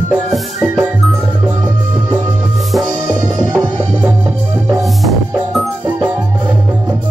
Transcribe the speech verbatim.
(no speech)